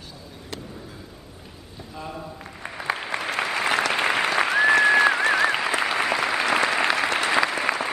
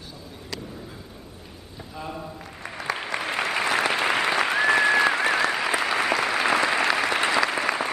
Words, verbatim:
Um,